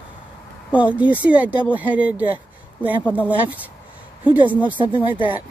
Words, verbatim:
Well, do you see that double-headed uh, lamp on the left? Who doesn't love something like that?